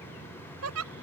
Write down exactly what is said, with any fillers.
(no speech)